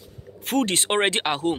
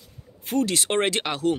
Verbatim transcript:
Food is already at home.